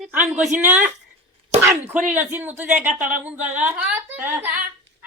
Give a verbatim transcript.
আমি কইছি না আমি খড়ি গাছির মতো জায়গা তারা মন জায়গা